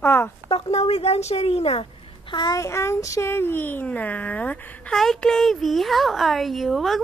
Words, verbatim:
Ah, talk na with Aunt Sharina. Hi, Aunt Sharina. Hi, Clavy. How are you? Wag